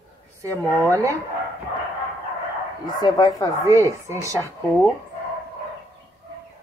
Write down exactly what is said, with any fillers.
Você molha e você vai fazer, você encharcou.